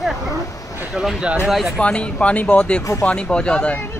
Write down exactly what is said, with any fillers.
तो चलो हम जा रहे हैं। गाइस पानी पानी बहुत देखो, पानी बहुत ज़्यादा है।